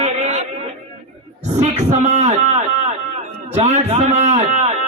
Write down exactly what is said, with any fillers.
Sikh Samaj, Jat Samaj,